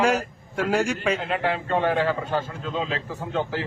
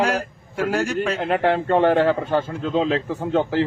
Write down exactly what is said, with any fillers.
ਤਿੰਨੇ ਜੀ ਇੰਨਾ ਟਾਈਮ ਕਿਉਂ ਲੈ ਰਿਹਾ ਪ੍ਰਸ਼ਾਸਨ ਜਦੋਂ ਲਿਖਤ ਸਮਝੌਤਾ ਹੀ